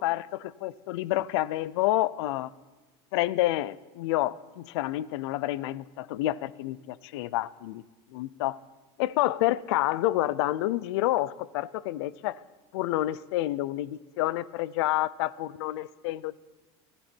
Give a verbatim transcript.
scoperto che questo libro che avevo uh, prende, io sinceramente non l'avrei mai buttato via perché mi piaceva, quindi punto. E poi per caso, guardando in giro, ho scoperto che invece, pur non essendo un'edizione pregiata, pur non essendo